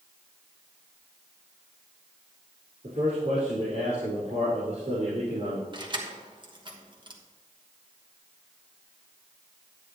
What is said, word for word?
The first question we ask in the part of the study of economics